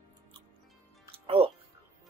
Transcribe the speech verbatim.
Oh,